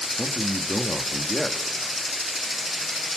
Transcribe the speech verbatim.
What will you go out and get?